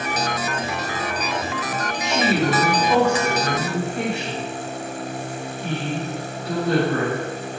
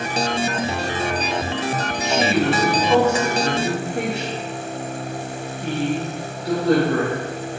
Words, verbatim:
She was also impatient. He deliberate.